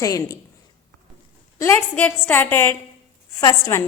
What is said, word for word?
చేయండి. Let's get started. First one,